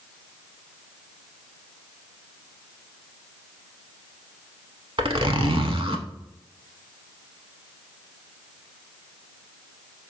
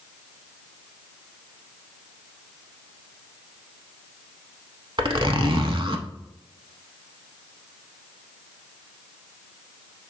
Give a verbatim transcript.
(no speech)